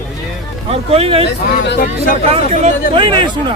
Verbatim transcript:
और कोई नहीं, सरकार के लोग कोई नहीं सुना।